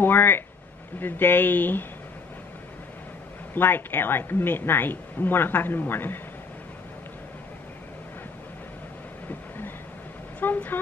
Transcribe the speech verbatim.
for the day like at like midnight, one o'clock in the morning. Sometimes